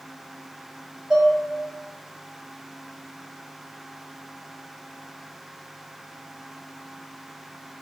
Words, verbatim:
(no speech)